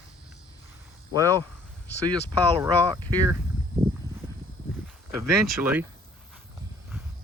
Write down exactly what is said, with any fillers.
Well, see this pile of rock here? Eventually,